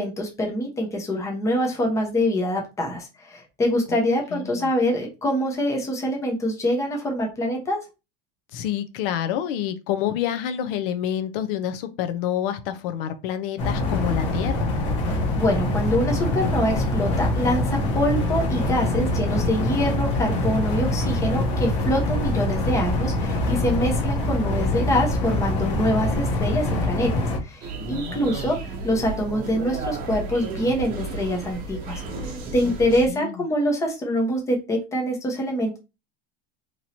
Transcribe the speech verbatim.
eventos permiten que surjan nuevas formas de vida adaptadas. ¿Te gustaría de pronto Ok. saber cómo se- esos elementos llegan a formar planetas? Sí, claro. ¿Y cómo viajan los elementos de una supernova hasta formar planetas como la Tierra? Bueno, cuando una supernova explota, lanza polvo y gases llenos de hierro, carbono y oxígeno que flotan millones de años y se mezclan con nubes de gas formando nuevas estrellas y planetas. Incluso los átomos de nuestros cuerpos vienen de estrellas antiguas. ¿Te Ok. interesa cómo los astrónomos detectan estos elementos?